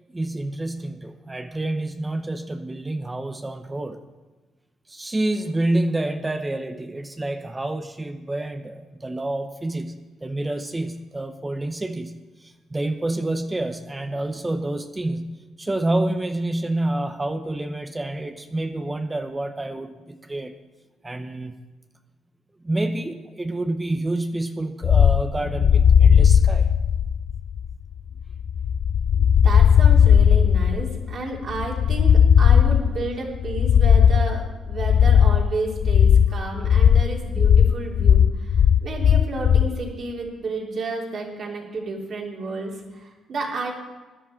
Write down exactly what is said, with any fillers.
is interesting too. Adrian is not just a building house on road. She is building the entire reality. It's like how she bent the law of physics, the mirror seas, the folding cities, the impossible stairs, and also those things. Shows how imagination, uh, how to limits, and it's made me wonder what I would be create. And maybe it would be huge peaceful uh, garden with endless sky. That sounds really nice, and I think I would build a place where the weather always stays calm and there is beautiful view. Maybe a floating city with bridges that connect to different worlds. The